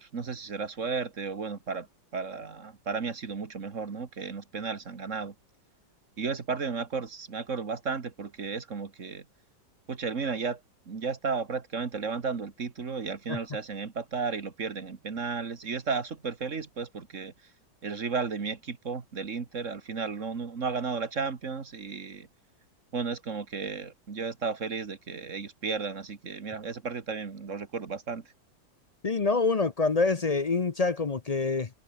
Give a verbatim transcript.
no sé si será suerte o bueno, para, para, para mí ha sido mucho mejor, ¿no? Que en los penales han ganado. Y yo ese partido me acuerdo, me acuerdo bastante porque es como que, pucha, el Milan ya, ya estaba prácticamente levantando el título y al final se hacen empatar y lo pierden en penales. Y yo estaba súper feliz pues porque el rival de mi equipo, del Inter, al final no, no, no ha ganado la Champions y bueno, es como que yo estaba feliz de que ellos pierdan, así que mira, ese partido también lo recuerdo bastante. Sí, no, uno cuando es eh, hincha como que